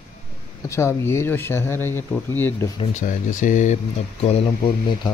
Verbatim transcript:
अच्छा, अब ये जो शहर है ये टोटली एक डिफरेंस है। जैसे अब कुआलालंपुर में था